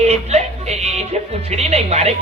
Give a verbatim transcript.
એટલે એટલે પૂછડી નહીં મારે